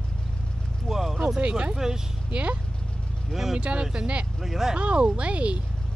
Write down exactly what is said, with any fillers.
Whoa, that's oh, there a good you go. Fish. Yeah? Good Can we jump up the net? Look at that. Holy.